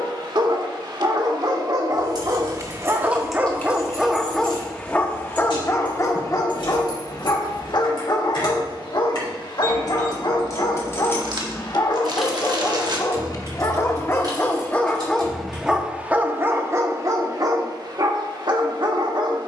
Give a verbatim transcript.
(no speech)